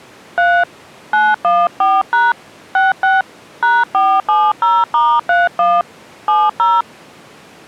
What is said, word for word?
(no speech)